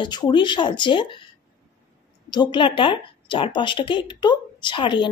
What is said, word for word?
ছুরির সাহায্যে ধোকলাটার চারপাশটাকে একটু ছাড়িয়ে